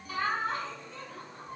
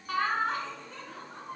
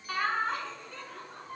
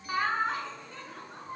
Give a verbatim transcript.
(no speech)